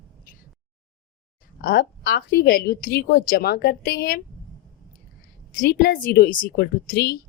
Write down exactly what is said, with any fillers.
अब आखिरी value three को जमा करते हैं। Three plus zero is equal to three,